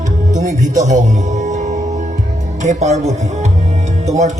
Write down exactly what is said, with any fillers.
তুমি ভীত হওনি। হে পার্বতী, তোমার